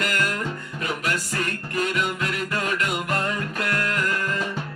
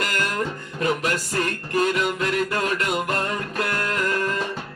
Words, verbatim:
ரொம்ப சீக்கிரம் விரிந்தோடும் வாழ்க்கை